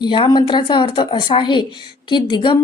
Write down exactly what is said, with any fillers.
या मंत्राचा अर्थ असा आहे की दिगंबर